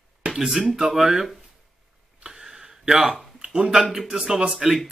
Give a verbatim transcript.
sind dabei. Ja, und dann gibt es noch was Elektrisches.